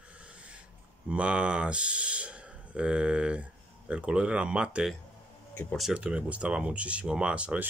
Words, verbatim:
más eh, el color era mate, que por cierto me gustaba muchísimo más. A ver si